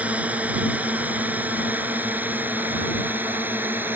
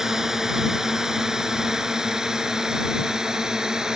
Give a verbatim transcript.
(no speech)